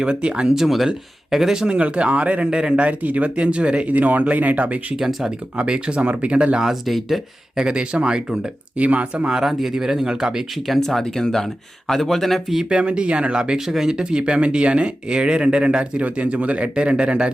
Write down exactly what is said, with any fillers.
ഇരുപത്തി അഞ്ച് മുതൽ ഏകദേശം നിങ്ങൾക്ക് ആറ് രണ്ട് രണ്ടായിരത്തി ഇരുപത്തിയഞ്ച് വരെ ഇതിന് ഓൺലൈനായിട്ട് അപേക്ഷിക്കാൻ സാധിക്കും. അപേക്ഷ സമർപ്പിക്കേണ്ട ലാസ്റ്റ് ഡേറ്റ് ഏകദേശം ആയിട്ടുണ്ട്. ഈ മാസം ആറാം തീയതി വരെ നിങ്ങൾക്ക് അപേക്ഷിക്കാൻ സാധിക്കുന്നതാണ്. അതുപോലെ തന്നെ ഫീ പേയ്മെൻറ്റ് ചെയ്യാനുള്ള അപേക്ഷ കഴിഞ്ഞിട്ട് ഫീ പേയ്മെൻറ്റ് ചെയ്യാൻ ഏഴ് രണ്ട് രണ്ടായിരത്തി ഇരുപത്തിയഞ്ച് മുതൽ എട്ട് രണ്ട് രണ്ടായിരത്തി